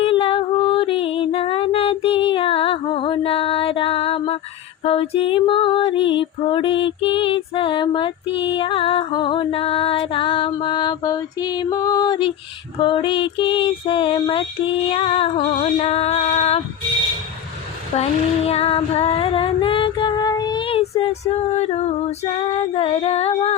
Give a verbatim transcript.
लहुरी ना नदिया होना रामा फौजी मोरी फुड़की समतिया होना रामा फौजी मोरी फुड़की समतिया होना। पनिया भरन गए ससुरु सगरवा